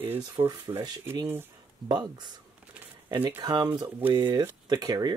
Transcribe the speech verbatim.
is for flesh-eating bugs. And it comes with the carrier,